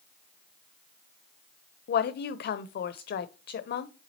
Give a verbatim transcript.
What have you come for, Striped Chipmunk?